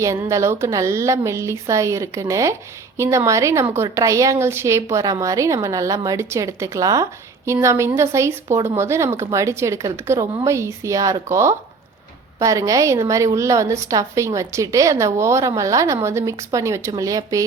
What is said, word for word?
எந்த அளவுக்கு நல்ல மெல்லிஸாக இருக்குன்னு. இந்த மாதிரி நமக்கு ஒரு ட்ரையாங்கிள் ஷேப் வர மாதிரி நம்ம நல்லா மடித்து எடுத்துக்கலாம். இந்த நம்ம இந்த சைஸ் போடும்போது நமக்கு மடித்து எடுக்கிறதுக்கு ரொம்ப ஈஸியாக இருக்கும். பாருங்கள், இந்த மாதிரி உள்ளே வந்து ஸ்டஃபிங் வச்சுட்டு அந்த ஓரமெல்லாம் நம்ம வந்து மிக்ஸ் பண்ணி வச்சோம் இல்லையா, பே